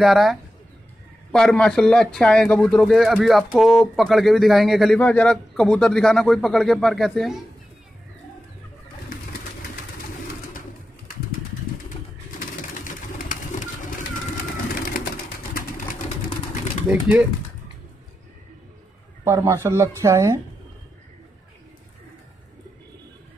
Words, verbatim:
जा रहा है। पर माशाल्लाह अच्छा है कबूतरों के। अभी आपको पकड़ के भी दिखाएंगे। खलीफा जरा कबूतर दिखाना कोई पकड़ के पर कैसे है। देखिए पर माशाल्लाह अच्छा है।